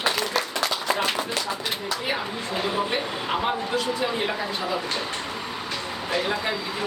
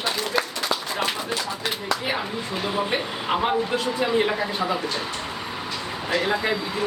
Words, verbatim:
চেষ্টা করবে যে আপনাদের সাথে থেকে আমি সুন্দরভাবে আমার উদ্দেশ্য হচ্ছে আমি এলাকাকে সাজাতে চাই, এলাকায়